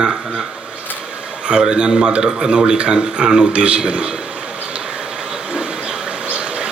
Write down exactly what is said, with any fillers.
അവരെ ഞാൻ മദർ എന്ന് വിളിക്കാൻ ആണ് ഉദ്ദേശിക്കുന്നത്.